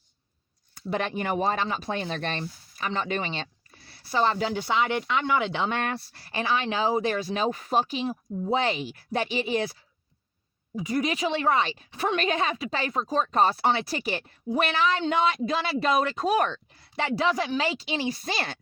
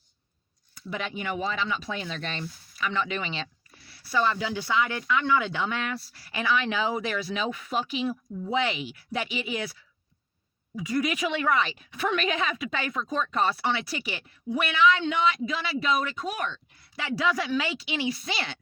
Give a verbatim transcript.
But you know what? I'm not playing their game. I'm not doing it. So I've done decided I'm not a dumbass, and I know there's no fucking way that it is judicially right for me to have to pay for court costs on a ticket when I'm not gonna go to court. That doesn't make any sense.